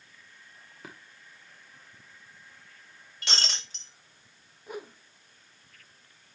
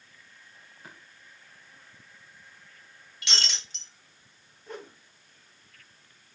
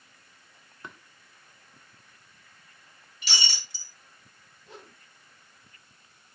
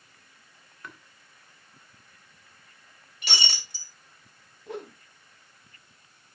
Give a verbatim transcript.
(no speech)